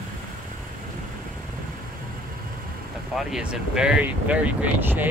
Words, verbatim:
The body is in very, very great shape.